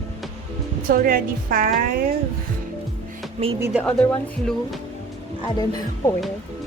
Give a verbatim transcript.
It's already five. Maybe the other one flew. I don't know where.